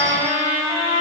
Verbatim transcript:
(no speech)